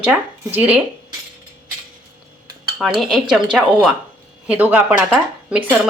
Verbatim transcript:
चमचा जिरे आणि एक चमचा ओवा हे दोघं आपण आता मिक्सरमध्ये